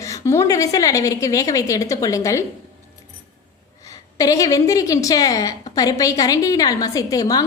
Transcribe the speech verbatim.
மூன்று விசில் அளவிற்கு வேக வைத்து எடுத்துக்கொள்ளுங்கள். பிறகு வெந்திருக்கின்ற பருப்பை கரண்டியினால் மசித்து